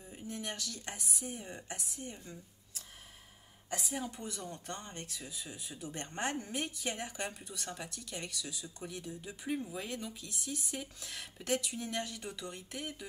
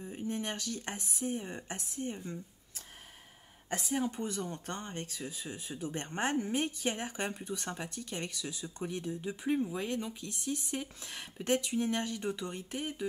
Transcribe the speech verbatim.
une énergie assez, assez, assez imposante hein, avec ce, ce, ce Doberman, mais qui a l'air quand même plutôt sympathique avec ce, ce collier de, de plumes, vous voyez. Donc ici, c'est peut-être une énergie d'autorité, de